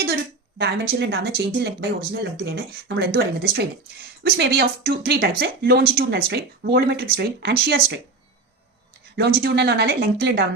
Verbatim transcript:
ഏതൊരു ഡയമെൻഷനിൽ ഉണ്ടാകുന്ന change in length by original ലെങ്ത്തിനാണ് നമ്മൾ എന്ത് പറയുന്നത് strain, which may be of two three types, longitudinal strain, volumetric strain and shear strain. Longitudinal എന്ന് പറഞ്ഞാൽ ലെങ്ത്തിൽ ഉണ്ടാകുന്ന